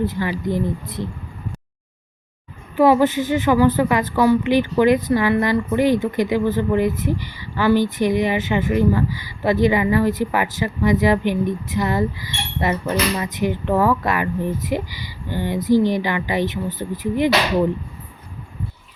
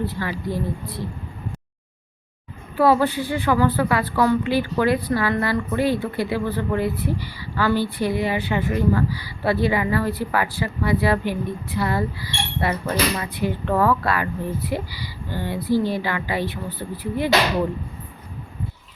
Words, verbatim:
ঝাড় দিয়ে নিচ্ছি। তো অবশেষে সমস্ত কাজ কমপ্লিট করে স্নান দান করে এই তো খেতে বসে পড়েছি আমি, ছেলে আর শাশুড়ি মা। তো আজকে রান্না হয়েছে পাট শাক ভাজা, ভেন্ডির ঝাল, তারপরে মাছের টক, আর হয়েছে ঝিঙে ডাঁটা এই সমস্ত কিছু দিয়ে ঝোল।